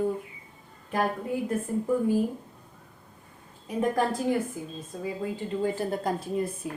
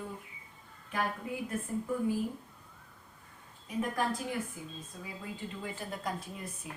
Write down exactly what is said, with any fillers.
to calculate the simple mean in the continuous series. So we are going to do it in the continuous series.